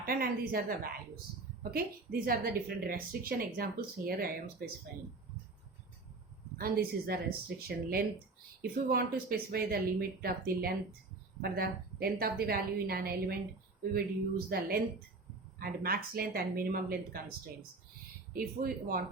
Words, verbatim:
pattern and these are the values. Okay, these are the different restriction examples here I am specifying. And this is the restriction length. If you want to specify the limit of the length, for the length of the value in an element, we would use the length and max length and minimum length constraints. If we want